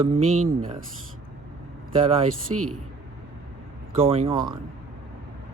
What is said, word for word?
the meanness that I see going on.